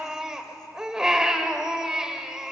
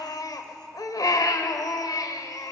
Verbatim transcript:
(no speech)